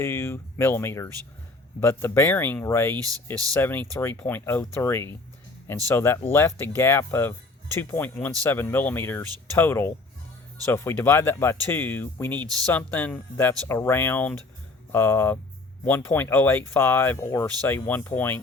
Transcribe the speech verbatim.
two millimeters, but the bearing race is seventy-three point oh three, and so that left a gap of two point one seven millimeters total. So if we divide that by two, we need something that's around uh, one point oh eight five or say one point